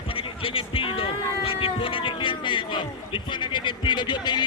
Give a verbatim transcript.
Panagin Jeng Pino, Pati po naging Liang Mego, Di pa naging Pino, yung may